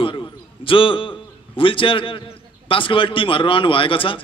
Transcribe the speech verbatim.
जो wheelchair basketball टिमहरु रहनु भएको छ।